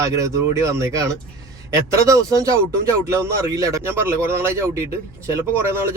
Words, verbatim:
ആഗ്രഹത്തോടുകൂടി വന്നേക്കാണ്. എത്ര ദിവസം ചവിട്ടും ചവിട്ടില്ല ഒന്നും അറിയില്ല. ഞാൻ പറഞ്ഞില്ല കുറെ നാളായി ചവിട്ടിയിട്ട്. ചിലപ്പോൾ കുറെ നാൾ